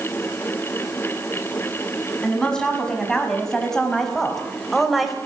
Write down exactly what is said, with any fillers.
And the most awful thing about it is that it's all my fault. All my